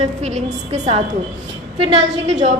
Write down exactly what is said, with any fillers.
Feelings के साथ हो। फिर नाज़रीन की जॉब